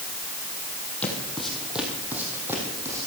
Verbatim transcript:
(no speech)